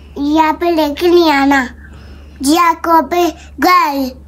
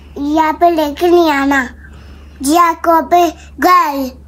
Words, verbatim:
यहाँ पे लेके नहीं आना, जिया को पे गर्ल।